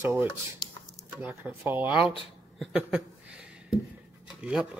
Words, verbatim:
so it's not going to fall out. Yep,